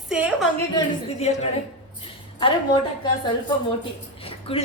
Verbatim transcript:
Same ಹಂಗೆ ಕಾಣಿಸ್ತಿದ್ಯಾ ಕಣೆ. ಅರೆ ಮೋಟಕ್ಕ ಸ್ವಲ್ಪ ಮೋಟಿ.